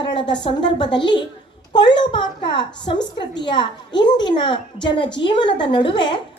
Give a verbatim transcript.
ಕಾರಣದ ಸಂದರ್ಭದಲ್ಲಿ ಕೊಳ್ಳುಬಾಕ ಸಂಸ್ಕೃತಿಯ ಇಂದಿನ ಜನಜೀವನದ ನಡುವೆ